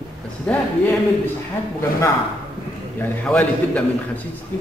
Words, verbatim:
بس ده بيعمل مساحات مجمعه، يعني حوالي تبدا من خمسين ستين